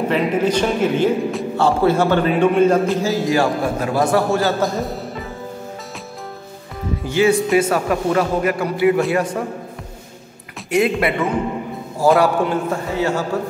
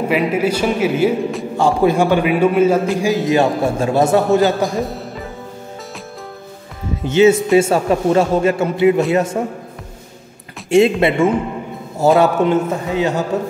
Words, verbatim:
Ventilation के लिए आपको यहाँ पर विंडो मिल जाती है, ये आपका दरवाज़ा हो जाता है। ये स्पेस आपका पूरा हो गया कंप्लीट बढ़िया सा। एक बेडरूम और आपको मिलता है यहाँ पर।